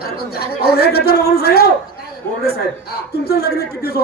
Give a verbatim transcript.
अहो एक हजार माणूस आहे. बोर्डे साहेब तुमचं लग्न किती